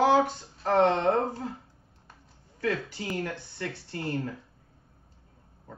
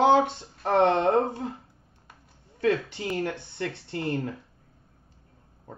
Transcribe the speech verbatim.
Box of fifteen sixteen.